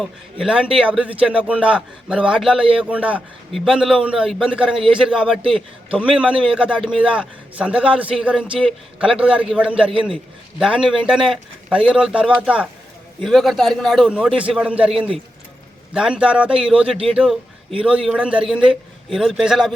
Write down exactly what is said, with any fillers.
ఎలాంటి అభివృద్ధి చెందకుండా మరి వార్డులలో చేయకుండా ఇబ్బందులు ఇబ్బందికరంగా చేశారు కాబట్టి తొమ్మిది మంది ఏకతాటి మీద సంతకాలు స్వీకరించి కలెక్టర్ గారికి ఇవ్వడం జరిగింది. దాన్ని వెంటనే పదిహేను రోజుల తర్వాత ఇరవై ఒకటి తారీఖు నాడు నోటీస్ ఇవ్వడం జరిగింది. దాని తర్వాత ఈరోజు డేటు ఈరోజు ఇవ్వడం జరిగింది. ఈరోజు స్పెషల్ ఆఫీస్